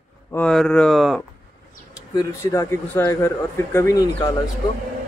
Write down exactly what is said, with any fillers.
और फिर सीधा के घुसाया घर और फिर कभी नहीं निकाला इसको।